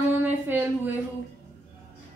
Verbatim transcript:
में फेल हुए हो।